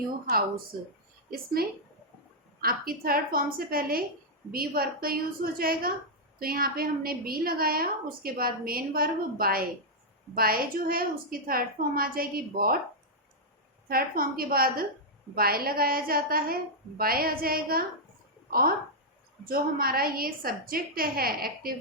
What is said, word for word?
New house, इसमें आपकी third form से पहले बी वर्ब का यूज़ हो जाएगा। तो यहाँ पे हमने बी लगाया, उसके बाद मेन वर्ब बाय, बाय जो है उसकी थर्ड फॉर्म आ जाएगी बॉट, थर्ड फॉर्म के बाद बाय लगाया जाता है, बाय आ जाएगा। और जो हमारा ये सब्जेक्ट है एक्टिव